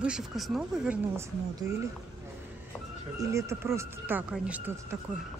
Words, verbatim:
Вышивка снова вернулась в моду или, или это просто так, они что-то такое